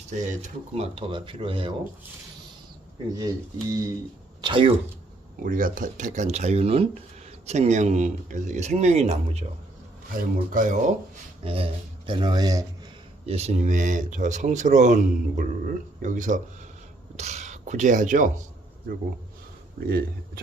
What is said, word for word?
이제 철구마토가 필요해요. 이제 이 자유, 우리가 택한 자유는 생명, 생명이 나무죠. 과연 뭘까요? 예, 배너에 예수님의 저 성스러운 물, 여기서 다 구제하죠. 그리고 우리